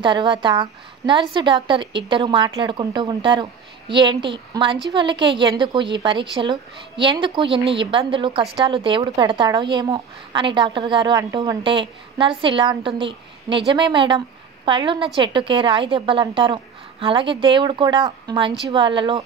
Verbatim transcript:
తర్వాత nurse doctor ఇద్దరు మాట్లాడుకుంటూ ఉంటారు. ఏంటి మంచి వాళ్ళకే ఎందుకు ఈ పరీక్షలు, ఎందుకు ఎన్ని ఇబ్బందులు కష్టాలు దేవుడు పెడతాడో ఏమో అని డాక్టర్ గారు అంటూ ఉంటే నర్సు ఇలా అంటుంది, నిజమే మేడం, పళ్ళున్న చెట్టుకే రాయి దెబ్బలంటారు. అలాగే దేవుడు కూడా మంచి వాళ్ళలో